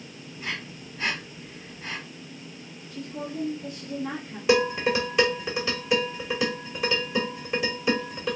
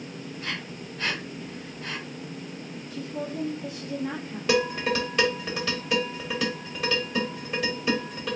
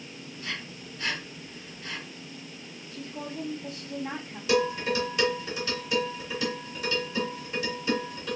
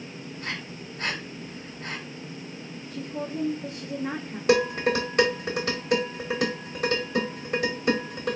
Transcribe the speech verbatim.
She told him that she did not have it.